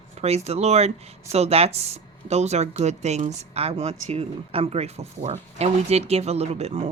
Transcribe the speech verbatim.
Praise the Lord. So that's, those are good things I want to, I'm grateful for. And we did give a little bit more.